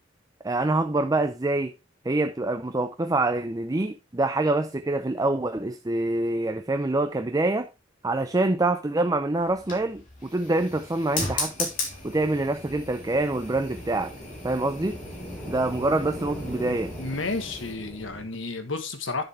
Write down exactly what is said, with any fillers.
آه، انا هكبر بقى ازاي؟ هي بتبقى متوقفة على ان دي ده حاجة بس كده في الاول است... يعني فاهم اللي هو كبداية، علشان تعرف تجمع منها راس مال وتبدأ انت تصنع انت حاجتك وتعمل لنفسك انت الكيان والبراند بتاعك. فاهم قصدي؟ ده مجرد بس نقطة بداية. ماشي، يعني بص بصراحة